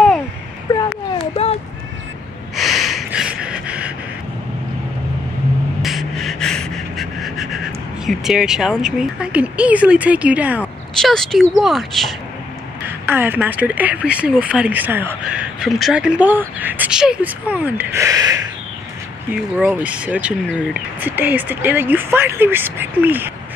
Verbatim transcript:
Brother, brother. You dare challenge me? I can easily take you down. Just you watch. I have mastered every single fighting style, from Dragon Ball to James Bond. You were always such a nerd. Today is the day that you finally respect me.